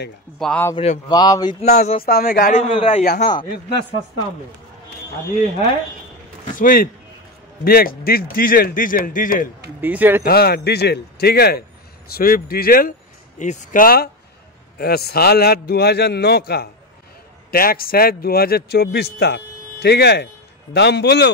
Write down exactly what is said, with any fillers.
बाप रे बाप, इतना सस्ता में गाड़ी हाँ, मिल रहा है यहाँ, इतना सस्ता में। अब ये है Swift B x diesel diesel diesel diesel हाँ डीजल, ठीक है, स्विफ्ट डीजल। इसका साल है दो हज़ार नौ का, टैक्स है दो हज़ार चौबीस तक, ठीक है। दाम बोलो।